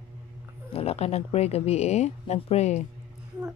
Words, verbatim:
Wala ka nag-pray gabi eh? Nag-pray.